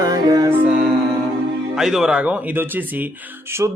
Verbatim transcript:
ఐదవ రాగం ఇది వచ్చేసి శుద్ధ